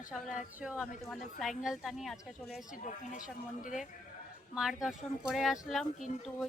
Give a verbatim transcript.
সবাই আছো, আমি তোমাদের ফ্লাইং গার্ল তানি। আজকে চলে এসেছি দক্ষিণেশ্বর মন্দিরে, মার দর্শন করে আসলাম, কিন্তু ওই